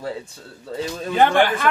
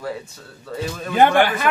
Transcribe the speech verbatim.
It's, it, it was yeah, but how